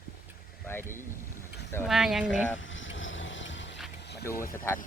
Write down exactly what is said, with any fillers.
ไปดีมายังนี่มาดูสถาน